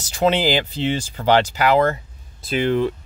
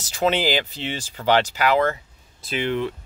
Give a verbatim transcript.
This twenty amp fuse provides power to